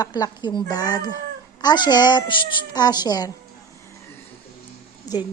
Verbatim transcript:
Laklak yung bag. Asher, shh, Asher.